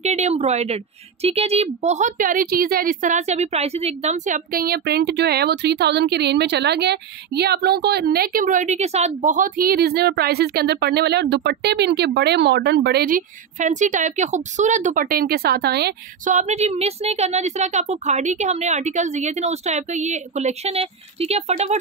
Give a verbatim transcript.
Embroidered, ठीक है जी, बहुत प्यारी चीज़ है। जिस तरह से अभी प्राइसेस एकदम से अप गई हैं, प्रिंट जो है वो थ्री थाउजेंड के रेंज में चला गया है। ये आप लोगों को नेक एम्ब्रॉयडरी के साथ बहुत ही रीजनेबल प्राइसेस के अंदर पड़ने वाले हैं, और दुपट्टे भी इनके बड़े मॉडर्न, बड़े जी फैंसी टाइप के खूबसूरत दुपट्टे इनके साथ आए हैं। सो आपने जी मिस नहीं करना। जिस तरह का आपको खाड़ी के हमने आर्टिकल्स दिए थे ना, उस टाइप का ये कलेक्शन है, ठीक है। फटाफट